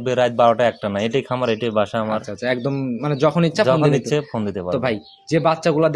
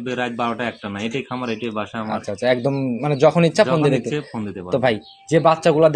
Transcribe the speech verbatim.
রাত বারোটা একটা না, এটাই খামার, এটাই বাসা আমার। আচ্ছা আচ্ছা, একদম মানে যখন ইচ্ছা ফোন দিতে ফোন দিতে পারো। তো ভাই যে বাচ্চাগুলো